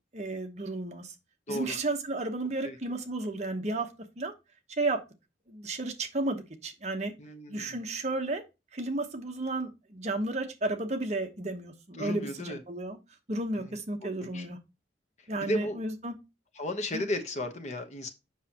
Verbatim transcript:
Eee, durulmaz. Bizim Doğru. geçen sene arabanın bir Çok ara tehlikeli. kliması bozuldu, yani bir hafta filan. Şey yaptık, dışarı çıkamadık hiç. Yani düşün, Hımm. şöyle, kliması bozulan, camları açık arabada bile gidemiyorsun. Öyle bir Durulmuyor, değil sıcak mi? oluyor. Durulmuyor, Hımm, kesinlikle korkunç. durulmuyor. Bir de Yani o bu yüzden havanın şeyde de etkisi var değil mi ya? İns